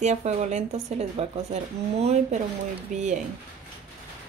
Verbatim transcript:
y a fuego lento se les va a cocer muy pero muy bien.